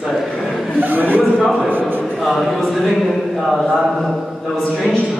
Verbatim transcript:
When he was a prophet, uh, he was living in uh, land that was strange to him.